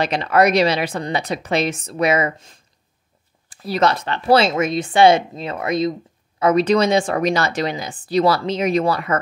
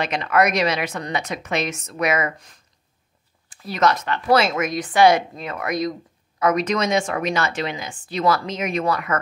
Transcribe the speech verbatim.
like an argument or something that took place where you got to that point where you said, you know, are you, are we doing this? Or are we not doing this? Do you want me or you want her?